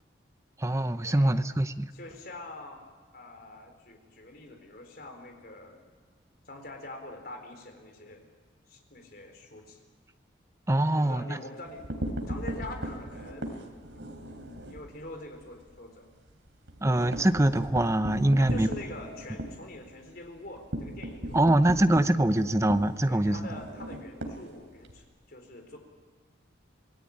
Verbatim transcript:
哦，生活的特性。就像啊、呃举举个例子，比如像那个张嘉佳或者大兵写的那些那些书籍，我不知道哦，你，那我不知道你张嘉佳可能你有听说过这个作作者吗？呃，这个的话应该没。就是那个全从你的全世界路过这个电影里面，哦，那这个这个我就知道了，这个对我就知道。他的他的原著原就是作